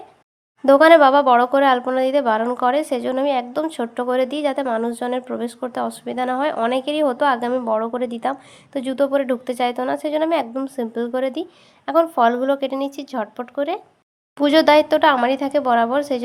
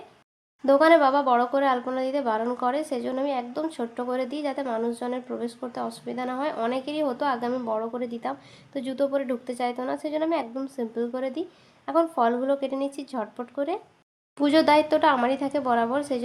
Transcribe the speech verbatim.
দোকানে বাবা বড় করে আলপনা দিতে বারণ করে, সেজন্য আমি একদম ছোট্ট করে দিই যাতে মানুষজনের প্রবেশ করতে অসুবিধা না হয়। অনেকেরই হতো আগে আমি বড় করে দিতাম, তো জুতো পরে ঢুকতে চাইতো না, সেজন্য আমি একদম সিম্পল করে দিই। এখন ফলগুলো কেটে নিচ্ছি ঝটপট করে। পুজোর দায়িত্বটা আমারই থাকে বরাবর, সেই